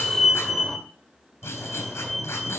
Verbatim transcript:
(no speech)